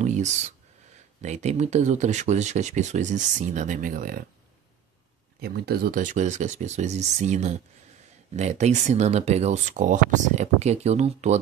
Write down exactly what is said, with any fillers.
isso, né? E tem muitas outras coisas que as pessoas ensinam, né, minha galera? Tem muitas outras coisas que as pessoas ensinam, né? Tá ensinando a pegar os corpos. É porque aqui eu não tô